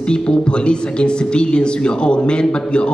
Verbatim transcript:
People, police against civilians, we are all men, but we are all